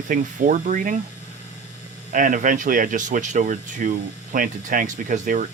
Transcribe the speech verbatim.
thing for breeding. And eventually I just switched over to planted tanks because they were